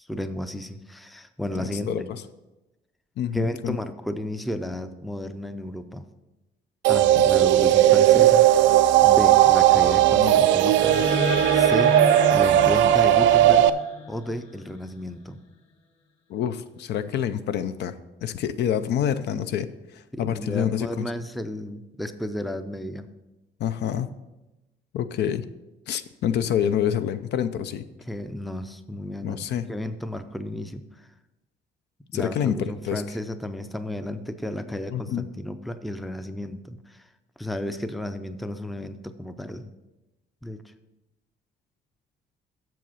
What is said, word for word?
Su lengua, sí, sí. Bueno, la Listo, de siguiente. paso. ¿Qué Ujú, evento con- marcó el inicio de la Edad Moderna en Europa? A. La Revolución Francesa. B. La caída de Constantinopla. C. La imprenta de Gutenberg. O D. El Renacimiento. Uf, ¿será que la imprenta? Es que edad moderna, no sé. ¿A Sí, partir la de Edad dónde se Moderna comienza? es el después de la Edad Media. Ajá, ok. Entonces todavía no debe ser la imprenta, ¿o sí? Que no es muy No adelante. sé. ¿Qué evento marcó el inicio? ¿Será La que la Revolución imprenta es que... Francesa también está muy adelante, que era la caída de Ujú. Constantinopla y el Renacimiento. Pues a ver, es que el Renacimiento no es un evento como tal, de hecho.